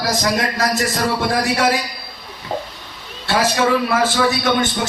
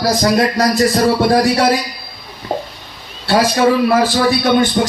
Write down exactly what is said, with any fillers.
संघटनांचे सर्व पदाधिकारी, खास करून मार्क्सवादी कम्युनिस्ट पक्ष